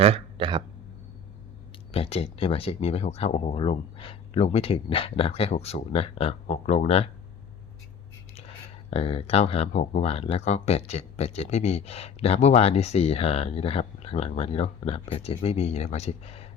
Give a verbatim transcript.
นะนะครับแปดเจ็ดให้มาเช็คมีไหมหกเข้าโอ้โหลงลงไม่ถึงนะนะแค่หกสิบนะอ่ะหกลงนะเอ่อเก้าหามหกเมื่อวานแล้วก็แปดเจ็ด แปดเจ็ดไม่มีนะครับเมื่อวานนี่สี่หาอย่างนี้นะครับหลังๆมานี้เนาะนะแปดเจ็ดไม่มีนะมาเช็ค